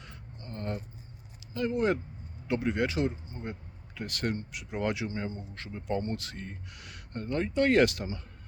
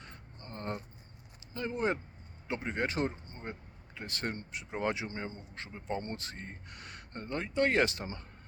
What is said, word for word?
A, no i mówię, dobry wieczór, mówię, tutaj syn przyprowadził mnie, mówił, żeby pomóc i no i no i jestem.